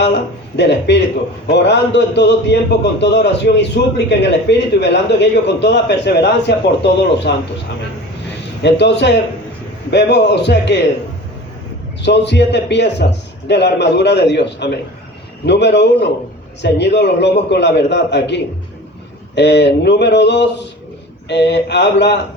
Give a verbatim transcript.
del Espíritu, orando en todo tiempo con toda oración y súplica en el Espíritu y velando en ello con toda perseverancia por todos los santos. Amén. Entonces vemos, o sea que son siete piezas de la armadura de Dios. Amén. Número uno, ceñidos los lomos con la verdad aquí. Eh, número dos, eh, habla